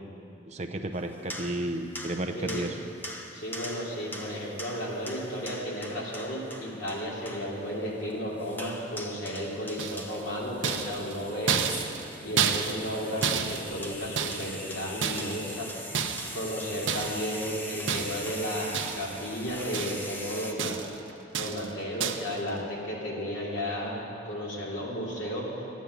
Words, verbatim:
No sé qué te parezca a ti, qué te parezca a ti eso. Sí, bueno, sí, por ejemplo, hablando de la historia, tienes razón, Italia sería un buen destino, Roma, conocer el Coliseo romano, que se habló de y es una obra arquitectónica súper grande, inmensa, conocer también el tema de las capillas, de cómo Donatello, ya el arte que tenía, ya conocer los museos,